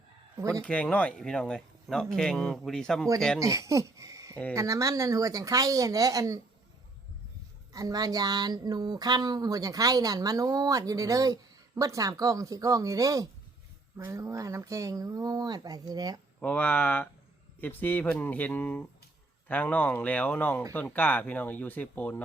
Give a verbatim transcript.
คนแข็งน้อยพี่น้องเลยเนาะแข็งบุรีซ้ำแขนนี่อันน้ำมันนั่นหัวจังไข่อันนี้อันอันวานยาหนูคำหัวจังไข่นั่นมานวดอยู่ในเลยเบิดสามกล้องสี่กล้องอยู่เด้มานวดน้ำแข็งนวดไปสิแล้วเพราะว่าเอฟซีเพิ่นเห็นทางน้องแล้วน้องต้นกล้าพี่น้องอยู่เซโปน